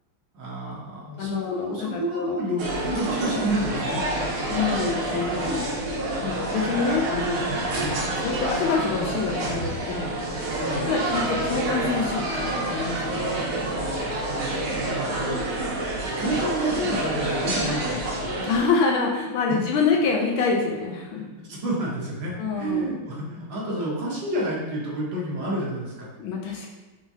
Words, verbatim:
ああ、そあの、おう、なるほど。魚の養殖とかもしてるんですね。そうなんですね。まあ、別にね、あの、ずっとツバキが欲しいわけじゃなくて、ツバキだけ交換して欲しいっていうことなんですけど、交換できるからですよね、なんか。まあ、で、自分の意見を言いたいですよね。そうなんですよね。うん。あなたそれおかしいんじゃないっていうとこ時もあるじゃないですか。ま、たし